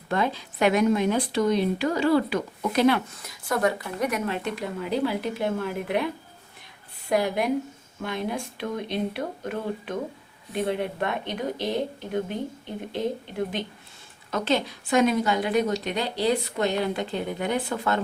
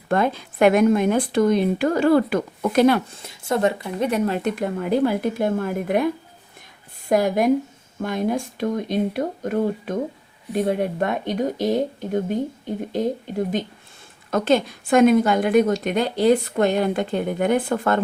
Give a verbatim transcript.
By seven minus two into root two. ಓಕೆನಾ? So ಬರ್ಕೊಂಡ್ವಿ. Then multiply ಮಾಡಿ multiply ಮಾಡಿದರೆ seven minus two into root two divided by ಇದು A ಇದು B ಇದು A ಇದು B. Okay, so ನಿಮಗೆ already ಗೊತ್ತಿದೆ ಎ ಸ್ಕ್ವಯರ್ ಅಂತ ಕೇಳಿದ್ದಾರೆ. So formula